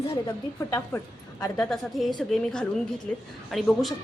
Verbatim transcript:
झालेत अगदी फटाफट. अर्धा तासात हे सगळे मी घालून घेतलेत आणि बघू शकता